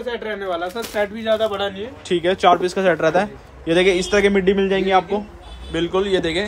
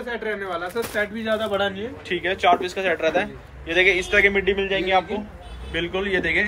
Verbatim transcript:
Set रहने वाला sir, set भी ज्यादा बड़ा नहीं है। ठीक है, चार पीस का सेट रहता है। ये देखिए इस तरह के मिड्डी मिल जाएंगे आपको, बिल्कुल। ये देखें